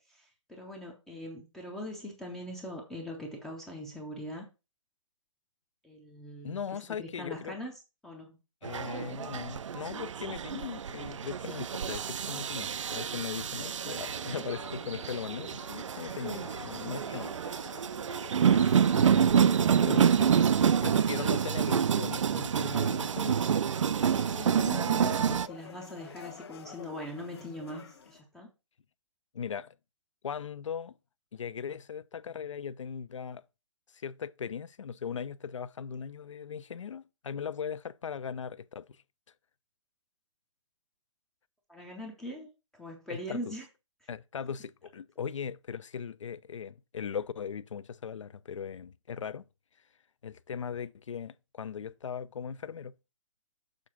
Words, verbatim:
Pero bueno, em, pero vos decís también eso es lo que te causa inseguridad, el que No, se te ¿sabes qué? crezcan Yo las creo canas, ¿o no? no, porque me de hecho, me escuché que es como que como que me dicen, este, parece que con el pelo, ¿no? Que no, no, que prefiero no tenerlo. ¿Te las vas a dejar así como diciendo, bueno, no me tiño más, que ya está? Mira, cuando ya egrese de esta carrera y ya tenga cierta experiencia, no sé, un año esté trabajando un año de, de ingeniero, ahí me la voy a dejar para ganar estatus. ¿Para ganar qué? Como experiencia. Estatus. Estatus, sí. O- Oye, pero si el, eh, eh, el loco, he dicho muchas palabras, pero eh, es raro el tema de que cuando yo estaba como enfermero,